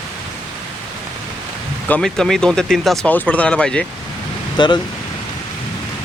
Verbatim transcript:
कमीत कमी दोन ते तीन तास पाऊस पडत राहायला पाहिजे तर